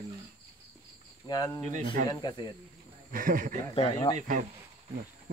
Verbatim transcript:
งานงานเกษตรแปลงอยู่ในเพจ